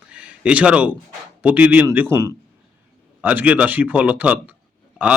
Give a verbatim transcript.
এছাড়াও প্রতিদিন দেখুন আজকের রাশিফল অর্থাৎ